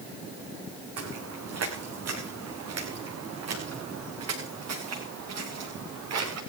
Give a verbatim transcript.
(no speech)